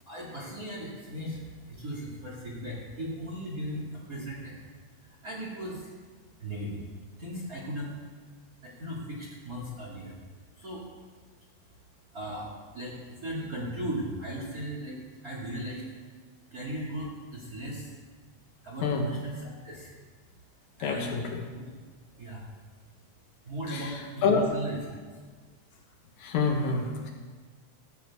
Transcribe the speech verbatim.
I personally have experienced situations where feedback came only during a present time, and it was negative. Things I could have, like, you know, fixed months earlier. So, uh, like, if I had to conclude, I would say, like, I've realized career growth is less about Hmm. professional success and, Absolutely. yeah, more about Uh, emotional resilience. hmm, hmm.